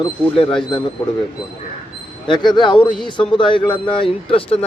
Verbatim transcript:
ಕೂಡಲೇ ರಾಜೀನಾಮೆ ಕೊಡಬೇಕು ಅಂತ. ಯಾಕಂದರೆ ಅವರು ಈ ಸಮುದಾಯಗಳನ್ನು ಇಂಟ್ರೆಸ್ಟನ್ನು